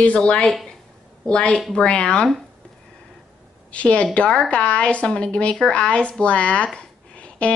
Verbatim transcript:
Use a light, light brown. She had dark eyes, so I'm going to make her eyes black.